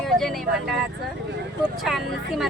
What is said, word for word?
नियोजन आहे मंडळाचं खूप छान सीमा